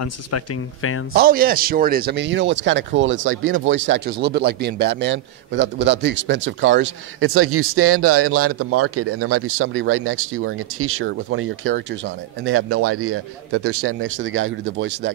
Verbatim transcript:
unsuspecting fans? Oh yeah, sure it is. I mean, you know what's kind of cool? It's like being a voice actor is a little bit like being Batman without the, without the expensive cars. It's like you stand uh, in line at the market and there might be somebody right next to you wearing a T-shirt with one of your characters on it, and they have no idea that they're standing next to the guy who did the voice of that